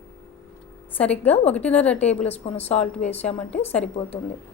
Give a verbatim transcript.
సరిగ్గా ఒకటిన్నర table spoon salt వేసామంటే సరిపోతుంది.